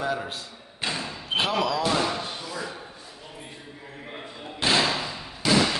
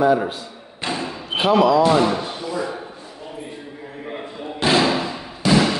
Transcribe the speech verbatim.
matters. Come on.